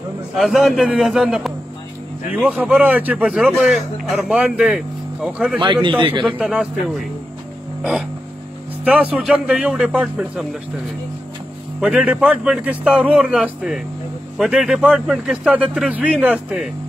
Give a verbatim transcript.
اذان د اذان د یو خبره چې په زړه مې ارمان دی او کله چې تاسو دلته ناشته وي تاسو جنگ د یو ډپارټمنټ سم نشته دی په دې ډپارټمنټ کې ستا رور ناشته په دې ډپارټمنټ کې ستا د ترزوی ناشته